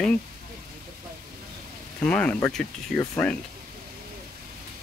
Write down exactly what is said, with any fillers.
Hey, come on, I brought you to your friend.